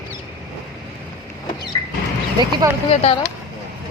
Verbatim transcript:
देखी पारुथिबे तार